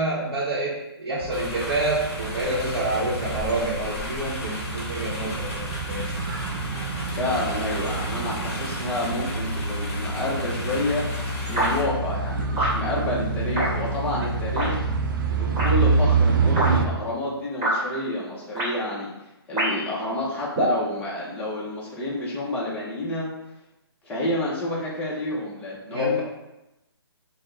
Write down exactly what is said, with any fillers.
بدأت يحصل انجازات وبقينا نظهر على وجه الأوامر أو في يمكن وجهة نظر كويسة. فعلا أيوه، أنا حاسسها ممكن تكون مقاربة شوية للواقع، يعني مقاربة للتاريخ. وطبعا التاريخ بكل فخر نقول إن الأهرامات دي مصرية مصرية، يعني الأهرامات حتى لو ما لو المصريين مش هم اللي بانيينها فهي منسوبة كده ليهم، لأن هم